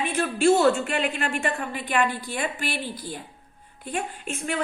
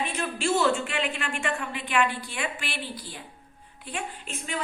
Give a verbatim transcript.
यानी जो ड्यू हो चुके हैं लेकिन अभी तक हमने क्या नहीं किया है, पे नहीं किया है। ठीक है, इसमें